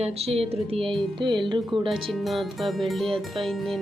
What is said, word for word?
ಅಕ್ಷಯ ತೃತೀಯ ಇದ್ದು ಎಲ್ಲರೂ ಕೂಡ ಚಿನ್ನ ಅಥವಾ ಬೆಳ್ಳಿ ಅಥವಾ ಇನ್ನೇನು